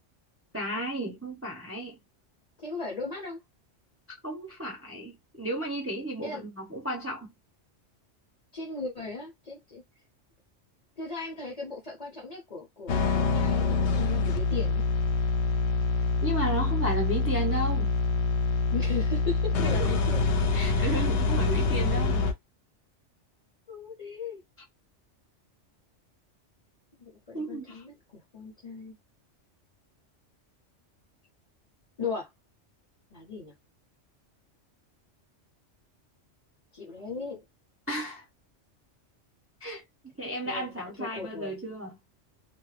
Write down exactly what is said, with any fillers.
Sai, không phải. Thế có phải đôi mắt không? Không phải. Nếu mà như thế thì bộ phận nào cũng quan trọng. Trên người á? Trên, trên... Thế ra em thấy cái bộ phận quan trọng nhất của của ví tiền. Nhưng mà nó không phải là ví tiền đâu. Không phải ví tiền đâu. Bộ phận quan trọng nhất của con trai. Đùa. Là gì nhỉ? Chịu đấy. Thế em đã ăn sáng trai bao giờ chưa?